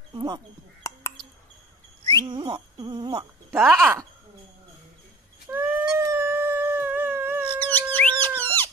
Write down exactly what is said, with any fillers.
Tá.